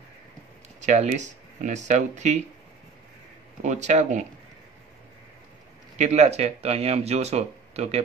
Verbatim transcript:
चालीस અને સૌથી ઓછા ગુણ કેટલા છે તો અહીંયા જોશો તો કે